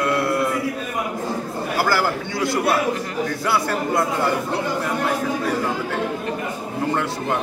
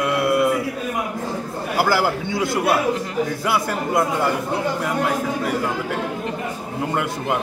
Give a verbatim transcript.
Abdoulaye Wade bi ñu recevoir les anciennes gloires de la République mais am may seen président ba tey ñoom la recevoir